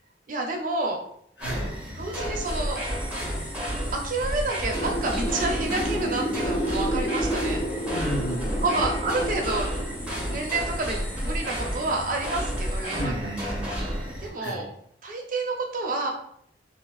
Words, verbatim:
いや、でも、ほんとにその、諦めなきゃなんか道は開けるなっていうのは分かりましたね。うんうん。ま、まあ、ある程度、年齢とかで無理なことはありますけど、世のうんうんうん。中に。でも、はい。大抵のことは